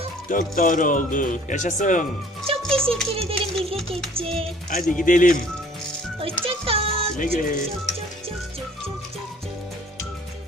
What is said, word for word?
Çok doğru oldu. Yaşasın. Çok teşekkür ederim Bilge Kepçe. Hadi gidelim. Hoşça kal. Güle güle. Çok, çok, çok, çok, çok, çok, çok, çok.